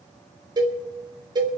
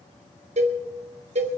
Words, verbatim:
(no speech)